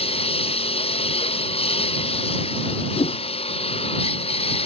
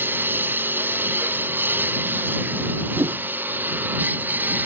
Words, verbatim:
(no speech)